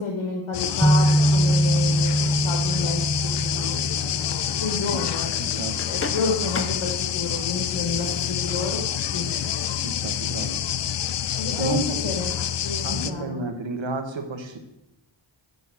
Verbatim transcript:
sedimentalità stabilmente più giovani, loro sono super sicuro, quindi l'università di loro sì. Anche per me, ti ringrazio, poi ci